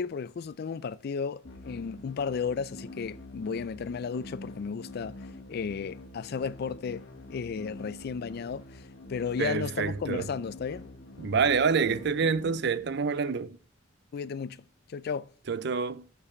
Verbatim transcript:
porque justo tengo un partido en un par de horas, así que voy a meterme a la ducha porque me gusta eh, hacer deporte eh, recién bañado, pero ya no estamos Perfecto. conversando, ¿está bien? Vale, vale, que estés bien entonces, estamos hablando. Cuídate mucho. Chau, chau. Chao, chao.